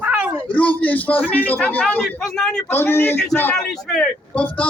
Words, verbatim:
Również was nie zobowiązuję. W Poznaniu pod pomnikiem czekaliśmy.